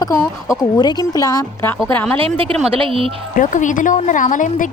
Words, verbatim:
ఒక ఊరేగింపులా ఒక రామాలయం దగ్గర మొదలయ్యి మరొక వీధిలో ఉన్న రామాలయం దగ్గర